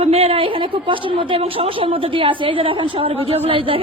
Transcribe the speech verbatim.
মেয়েরা এখানে খুব কষ্টের মধ্যে এবং সমস্যার মধ্যে দিয়ে আছে। এই যে দেখেন সবার ভিডিওগুলো দেখেন।